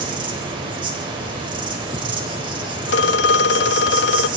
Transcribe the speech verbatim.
(no speech)